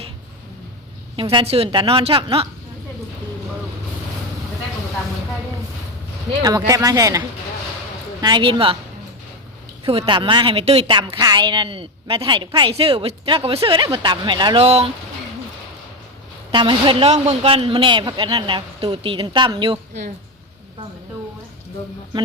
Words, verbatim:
ยังทันซื่นแต่นอนชอบเนาะเอามาแก้มาใช่น่ะนายวินบ่คือบ่ตำมาให้ไปตุ้ยตำขายนั่นมาถ่ายทุกไผ่ซื้อแล้วก็บ่ซื้อได้บ่ตำให้ละลงตำให้เพิ่นลองเบิ่งก่อนมื้อแน่พักอันนั้นน่ะตูตีต่ำๆอยู่เออมัน